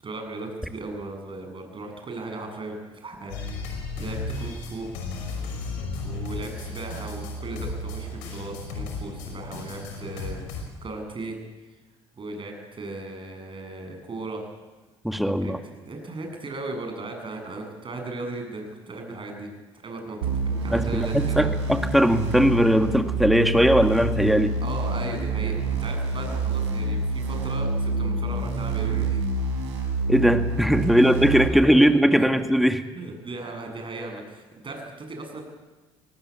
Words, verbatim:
كنت بلعب رياضات كتير أوي وأنا صغير برضه، رحت كل حاجة حرفيا في الحياة. لعبت كونغ فو ولعبت سباحة، وكل ده كنت بخش فيه بطولات كونغ فو وسباحة، ولعبت آه، كاراتيه، ولعبت آه، كورة. ما شاء الله. لعبت لعبت حاجات كتير أوي برضه. عارف أنا أنا كنت واحد رياضي جدا، كنت بحب الحاجات دي، كنت بحب أتنطط في المكان بس زي الإنسان. بحسك اكتر مهتم بالرياضات القتاليه شويه، ولا انا متهيالي؟ اه ايوه دي حقيقة. انت عارف بعد ما خلاص يعني في فترة سبت المصارعة ورحت ألعب ام ام اي. ايه ده؟ طب ايه اللي وداك هناك كده؟ ليه دماغك ده دي دي حقيقة. دي حقيقة. انت عارف خطتي أصلا